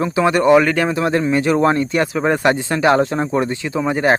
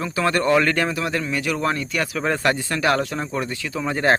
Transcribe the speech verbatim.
এবং তোমাদের অলরেডি আমি তোমাদের মেজর ওয়ান ইতিহাস পেপারের সাজেশনটা আলোচনা করে দিচ্ছি। তোমরা যেটা